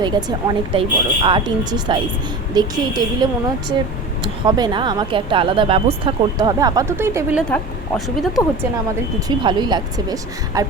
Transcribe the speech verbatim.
হয়ে গেছে অনেকটাই বড়, আট ইঞ্চি সাইজ। দেখি এই টেবিলে মনে হচ্ছে হবে না, আমাকে একটা আলাদা ব্যবস্থা করতে হবে। আপাতত এই টেবিলে থাক, অসুবিধা তো হচ্ছে না আমাদের কিছুই, ভালোই লাগছে বেশ। আর